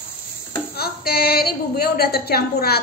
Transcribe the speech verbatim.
Oke, ini bumbunya udah tercampur rata.